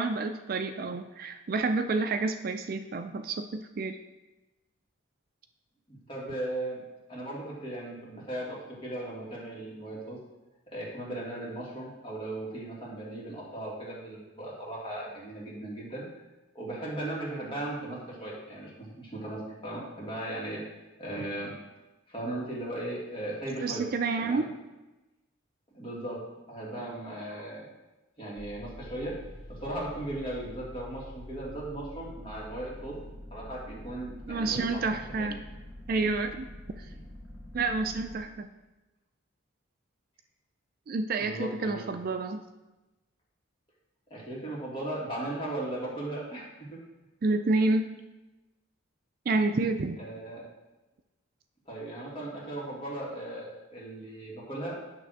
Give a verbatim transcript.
بألف طريقة وبحب كل حاجة سبايسي فبحط شطة كتير. طب آه، انا برضو كنت يعني كنت بساعد اختي كده لما بتعمل الوايت صوص. آه، كنا بنعمل المشروم او لو في مثلا بانيه بنقطعه وكده بتبقى صراحه جميله جدا جدا. وبحب انا مش بحبها متماسكه شويه يعني مش مس- مش متماسكه فاهم بحبها يعني ايه. آه، فاهمه انت اللي هو ايه آه، سايبه جوسي شويه كده بحبها. يعني. بالظبط بحبها م- آه، يعني ماسكه شويه. بصراحه بتكون جميله قوي بالذات لو مشروم كده بالذات مشروم مع الوايت صوص. بصراحه بيكون يعني ملوش مشروم حل حرفيا. تحفة. أيوة. لا مشروم تحفة. انت ايه أكلتك بالظبط كده. المفضلة؟ اكلتي المفضله بعملها ولا باكلها؟ الاتنين، يعني دي ودي. آه، طيب يعني مثلا الأكلة المفضلة آه، اللي باكلها